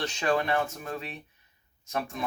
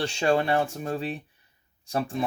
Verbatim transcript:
show and now it's a movie, something like